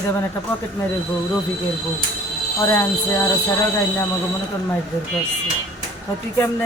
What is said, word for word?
যেমন একটা পকেট মেরের বউ, রফিকের বউ, ওরা আনছে আর স্যারও গাইলে আমাকে মনে করেন মাইর বের করছে। তুই কেমনে